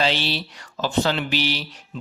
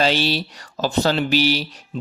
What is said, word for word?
I option B